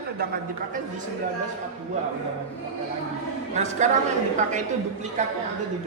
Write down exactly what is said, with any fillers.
Sedangkan dipakai di sembilan belas empat puluh dua udah nggak dipakai lagi. Nah sekarang yang dipakai itu duplikatnya ada di